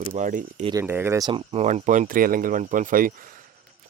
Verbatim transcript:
ഒരുപാട് ഏരിയ ഉണ്ട്. ഏകദേശം വൺ പോയിൻറ്റ് ത്രീ അല്ലെങ്കിൽ വൺ പോയിൻറ്റ് ഫൈവ്